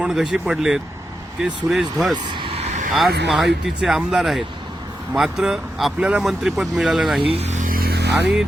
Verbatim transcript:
कोण घशी पडलेत की सुरेश धस आज महायुतीचे आमदार आहेत, मात्र आपल्याला मंत्रिपद मिळालं नाही आणि